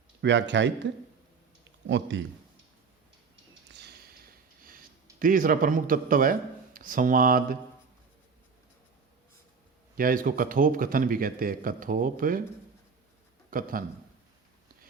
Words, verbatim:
व्याख्यायित होती है। तीसरा प्रमुख तत्व है संवाद, या इसको कथोप कथन भी कहते हैं। कथोप कथन